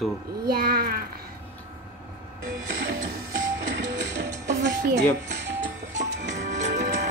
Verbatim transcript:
Tuh. Yeah. Over here. Yep.